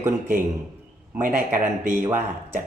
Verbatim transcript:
คุณเก่งไม่ได้การันตีว่าจะ